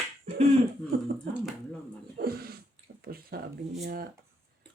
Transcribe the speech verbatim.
Hmm, tama naman. Tapos sabi niya,